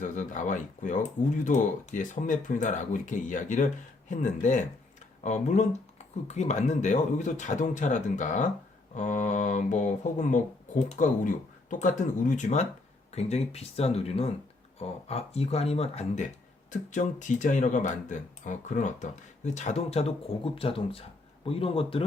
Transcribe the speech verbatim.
나와 있고요. 의류도 이제 선매품이다라고 이렇게 이야기를 했는데, 어, 물론 그, 그게 맞는데요. 여기서 자동차라든가 어, 뭐 혹은 뭐 고가 의류, 똑같은 의류지만 굉장히 비싼 의류는 어, 아 이거 아니면 안 돼. 특정 디자이너가 만든 어, 그런 어떤. 근데 자동차도 고급 자동차 뭐 이런 것들은